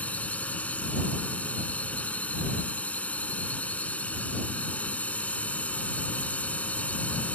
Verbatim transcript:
(no speech)